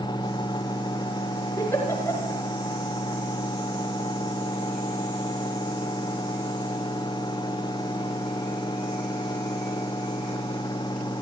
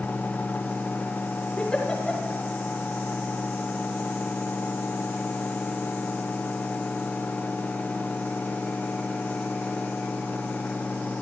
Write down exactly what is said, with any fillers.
(no speech)